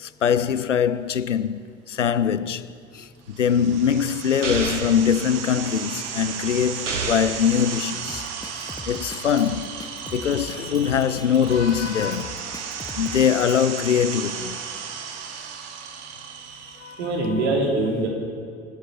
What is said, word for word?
spicy fried chicken sandwich. They mix flavors from different countries and create wild new dishes. It's fun because food has no rules there. They allow creativity. Even India is doing